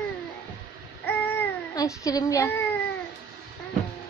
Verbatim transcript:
ice cream या